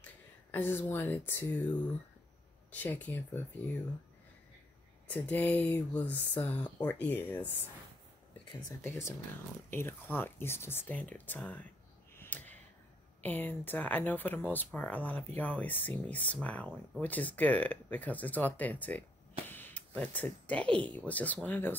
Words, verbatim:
I just wanted to check in with you. Today was, uh, or is, because I think it's around eight o'clock Eastern Standard Time. And uh, I know for the most part, a lot of you always see me smiling, which is good because it's authentic. But today was just one of those